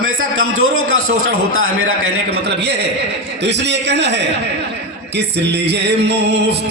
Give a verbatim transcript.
हमेशा कमजोरों का शोषण होता है, मेरा कहने का मतलब ये है। तो इसलिए कहना है किस लिए मुफ्त